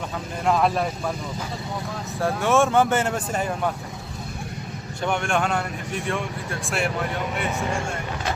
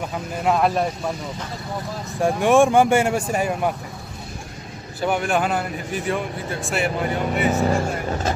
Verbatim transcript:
حملنا على اكمال نور. استاذ نور ما مبينه بس الحيوان مالته. شباب الى هنا ننهي الفيديو، الفيديو قصير مال اليوم.